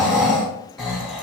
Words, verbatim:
(no speech)